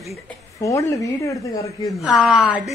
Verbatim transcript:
ഫോണില് വീഡിയോ എടുത്ത് കറക്കിയിരുന്നു.